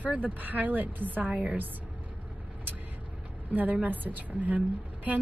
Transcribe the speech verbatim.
for the pilot desires. Another message from him.